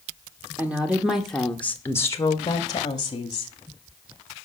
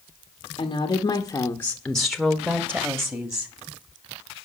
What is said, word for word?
I nodded my thanks and strolled back to Essie's.